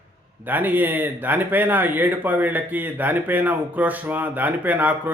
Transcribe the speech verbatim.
దాని దానిపైన ఏడుప వీళ్ళకి, దానిపైన ఉక్రోషమా, దానిపైన ఆక్రోషం.